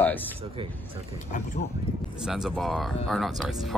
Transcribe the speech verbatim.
It's okay, it's okay. 还不错。Zanzibar, or not sorry,